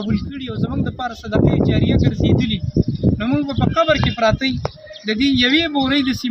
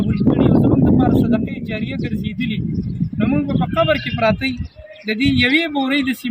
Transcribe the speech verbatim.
ولستړي او زمونږ دپاره صدقې جاریه ګرځېدلي نو موږ به په قبر کې پراته د دې یوې بورۍ د